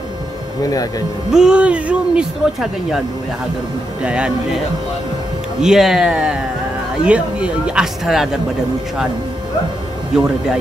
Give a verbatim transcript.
ምን ያገኛል ብዙ ሚስጥሮች ያገኛሉ የሀገር ጉዳይ አለ የ የአስተዳደር በደሎች አሉ የወረዳ